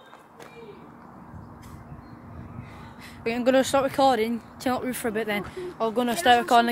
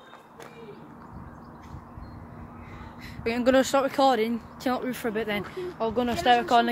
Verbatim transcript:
Right, I'm going to start recording. Turn up roof for a bit then. I'm going to start recording.